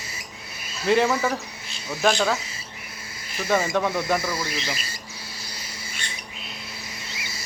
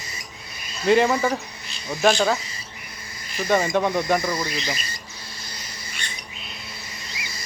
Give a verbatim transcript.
మీరేమంటారు? వద్దంటారా? చూద్దాం ఎంతమంది వద్దంటారో కూడా చూద్దాం.